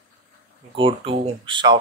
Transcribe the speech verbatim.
Go to South